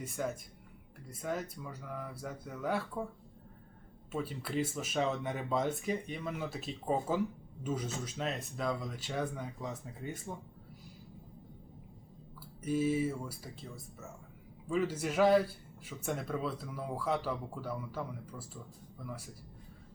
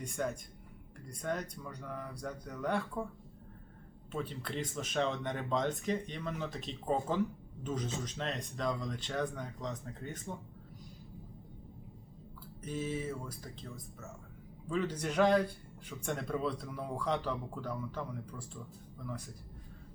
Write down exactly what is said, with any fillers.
п'ятдесят. п'ятдесят можна взяти легко. Потім крісло ще одне рибальське. Іменно такий кокон. Дуже зручне, я сідав величезне, класне крісло. І ось такі ось справи. Бо люди з'їжджають, щоб це не привозити на нову хату або куди воно там, вони просто виносять